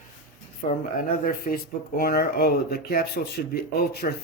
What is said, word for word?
from another Facebook owner. Oh, the capsule should be ultra